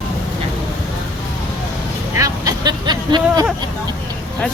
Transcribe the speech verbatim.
เอ้า